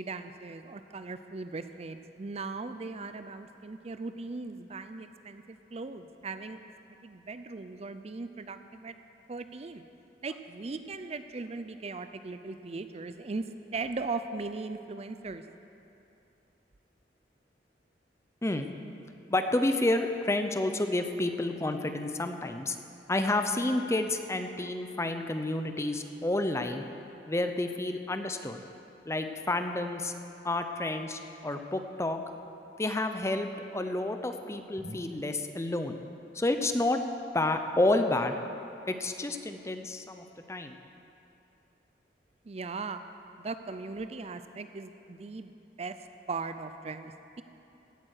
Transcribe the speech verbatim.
dances or colorful bracelets. Now they are about skincare routines, buying expensive clothes, having aesthetic bedrooms, or being productive at thirteen. Like, we can let children be chaotic little creatures instead of mini influencers. Hmm. But to be fair, trends also give people confidence sometimes. I have seen kids and teens find communities online where they feel understood, like fandoms, art trends, or book talk. They have helped a lot of people feel less alone. So it's not ba- all bad, it's just intense some of the time. Yeah, the community aspect is the best part of trends.